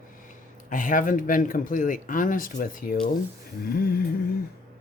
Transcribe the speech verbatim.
I haven't been completely honest with you.